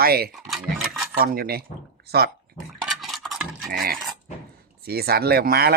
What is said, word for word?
ไฟอย่างนี้คอนอยู่นี่สอดแหมสีสันเริ่มมาแล้ว